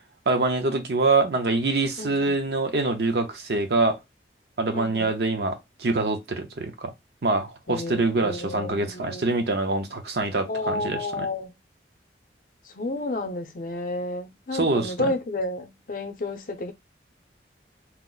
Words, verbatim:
アルバニアにいた時は、なんかイギリスの絵の留学生がアルバニアで今休暇取ってるというか、まあ、ホステル暮らしをさんかげつかんしてるみたいなのが本当たくさんいたって感じでしたね。おー、そうなんですね。なんかね、そうですね。ドイツで勉強してて、